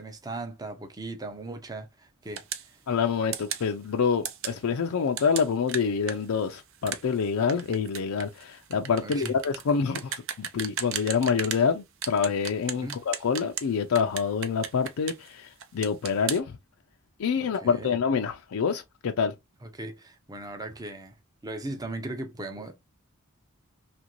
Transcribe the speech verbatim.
¿Tenés tanta, poquita, mucha? ¿Qué? A la momento, pues, bro, experiencias como tal la podemos dividir en dos, parte legal e ilegal. La parte Ok. legal es cuando cumplí, cuando ya era mayor de edad, trabajé en Ujú. Coca-Cola y he trabajado en la parte de operario y en la Ok. parte de nómina. ¿Y vos? ¿Qué tal? Ok. Bueno, ahora que lo decís, yo también creo que podemos